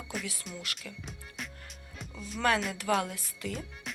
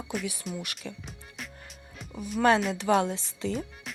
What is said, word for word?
однакові смужки. В мене два листи.